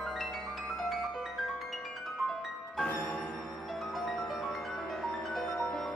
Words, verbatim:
(no speech)